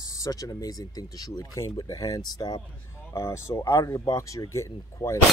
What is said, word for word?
such an amazing thing to shoot. It came with the hand stop. Uh, so out of the box, you're getting quite a